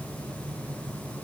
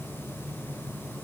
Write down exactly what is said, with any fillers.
(no speech)